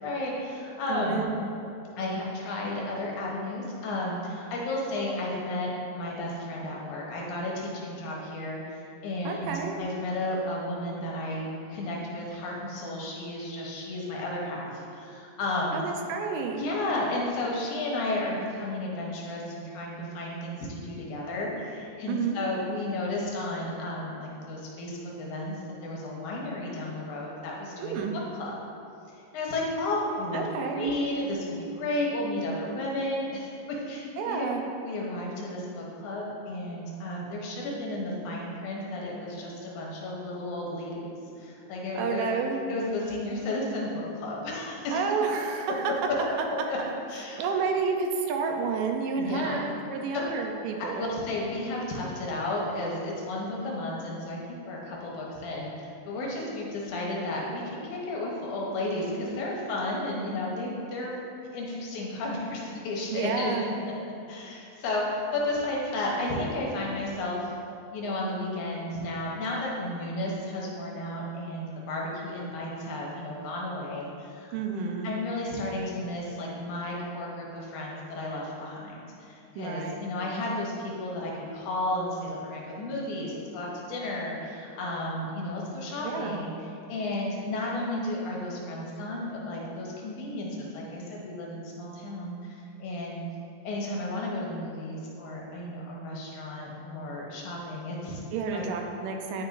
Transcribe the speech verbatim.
Right. Um, I have tried other avenues. Um, I will say I've met my best friend at work. I got a teaching job here, and Okay. I've met a, a woman that I connect with heart and soul. She is just, she is my other half. Oh, Um, that's great. yeah, and so she and I are becoming adventurous and trying to find things to do together. And Mhm. so we noticed on um, like those Facebook events that there was a winery down the road that was doing a Mm. book club. And I was like, "Oh, I love to Okay. read. This will be great. We'll meet other women." We we Yeah. we arrived to this book club, and, um, there should have been in the fine print that it was just a bunch of little old ladies. Like, it Oh, it no. it was the senior citizen book club. Oh. Well, maybe you could start one, you and Yeah. her, for the So, younger I people. will say we have toughed it out because it's one book a month, and so I think we're a couple books in, but we're just we've decided that we can kick it with the old ladies because 'cause they're fun and, you know, they they're interesting conversation. Yeah. So, but besides that, I think I find myself, you know, on the weekends now now that the newness has worn out and the barbecue invites have, you know, gone away, Mhm. I'm really starting to miss, like, my core group of friends that I left behind. Because Right. you know, I had those people that I could call and say, "Look, we're gonna go to the movies, let's go out to dinner, um, you know, let's go Yeah. shopping." And not only do are those friends gone, but, like, those conveniences, like I said, we live in a small town, and anytime I wanna go to the movies or, uh, you know, a restaurant or shopping, it's You have to like drive to the next town.